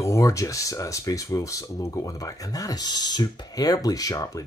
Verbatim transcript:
gorgeous uh, Space Wolves logo on the back, and that is superbly sharply